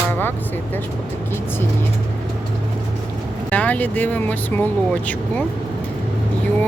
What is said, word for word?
В акції теж по такій ціні. Далі дивимось молочку.